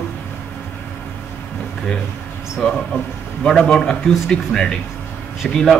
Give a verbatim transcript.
Okay, so uh, what about acoustic phonetics? Shakila,